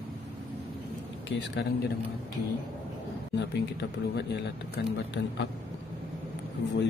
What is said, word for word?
Oke, sekarang dia udah mati. Nah, apa yang kita perlu buat ialah tekan button up volume.